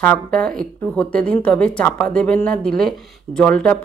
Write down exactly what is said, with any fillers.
শাকটা একটু হতে দিন, তবে চাপা দেবেন না, দিলে জলটা